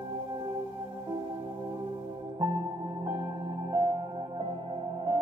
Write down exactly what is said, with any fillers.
(no speech)